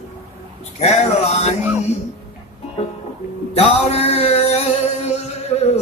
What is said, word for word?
was Caroline, daughter